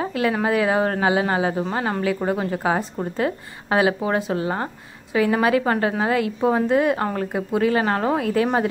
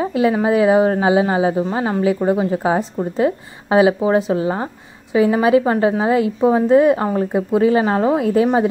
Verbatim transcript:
இல்லை இந்த மாதிரி ஏதாவது ஒரு நல்ல நாள் அதுவுமா நம்மளே கூட கொஞ்சம் காசு கொடுத்து அதில் போட சொல்லலாம். ஸோ இந்த மாதிரி பண்ணுறதுனால இப்போ வந்து அவங்களுக்கு புரியலனாலும் இதே மாதிரி